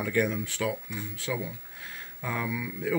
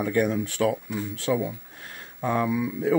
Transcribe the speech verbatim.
again and stop and so on. Um, it